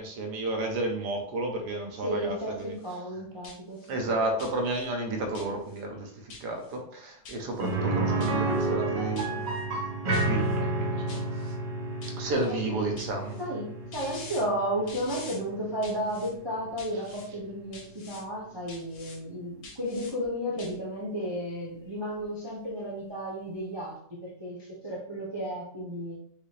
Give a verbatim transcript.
Se mi devo reggere il moccolo perché non sono Sì, ragazza pezzi che... comodo in pratica, sì. Esatto, però mi hanno invitato loro, quindi ero giustificato. E soprattutto conosco dei ristoranti qui, insomma, servivo, diciamo. Sai, sai, anch'io ultimamente ho dovuto fare da buttata dei rapporti dell'università, sai, i- quelli di economia praticamente rimangono sempre nella vita gli uni degli altri, perché il settore è quello che è, quindi